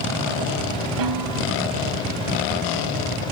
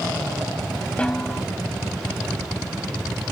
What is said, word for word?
(no speech)